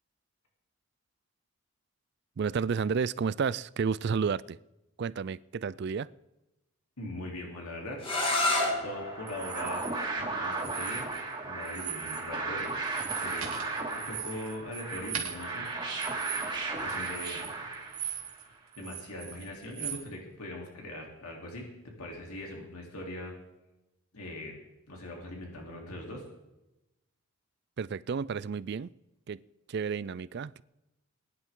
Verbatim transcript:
Buenas tardes, Andrés, ¿cómo estás? Qué gusto saludarte. Cuéntame, ¿qué tal tu día? Muy bien, Juan, la verdad. Todo por ahora bastante bien. Andaba leyendo un rato hoy, estuve un poco aleatorio, digámoslo, haciendo demasiada imaginación y me gustaría que pudiéramos crear algo así. ¿Te parece si hacemos una historia, eh, no sé, vamos alimentándola entre los dos? Perfecto, me parece muy bien. Qué chévere dinámica.